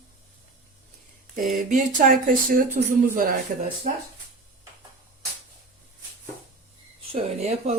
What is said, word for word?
Ee, bir çay kaşığı tuzumuz var arkadaşlar. Şöyle yapalım.